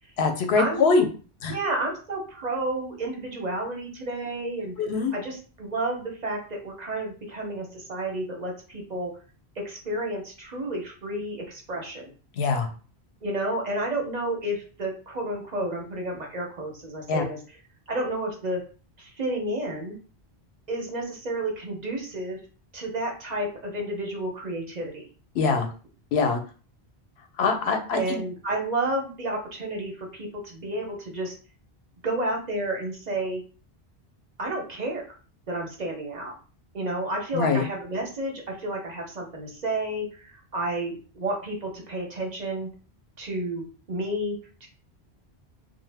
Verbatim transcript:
That's a great I'm point. yeah, I'm so pro individuality today, and Mhm. I just love the fact that we're kind of becoming a society that lets people experience truly free expression, Yeah, you know? And I don't know if the quote unquote, I'm putting up my air quotes as I say yeah. this, I don't know if the fitting in is necessarily conducive to that type of individual creativity. Yeah, yeah. I I I think And I love the opportunity for people to be able to just go out there and say, I don't care that I'm standing out. You know, I feel like I right. have a message. I feel like I have something to say. I want people to pay attention to me,